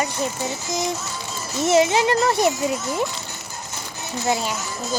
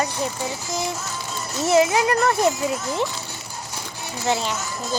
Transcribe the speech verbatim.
Shape இருக்குது, இது என்னென்னமோ ஷேப் இருக்குது பாருங்க.